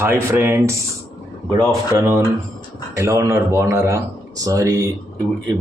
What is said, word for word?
Hi friends, good afternoon. ఎలా ఉన్నారు? బాగున్నారా? సారీ,